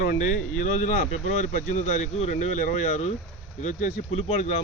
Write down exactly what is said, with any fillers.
అండి ఈ రోజున ఫిబ్రవరి పద్దెనిమిది తారీఖు రెండు వేల ఇరవై ఆరు ఇది వచ్చేసి పులిపాడు గ్రామం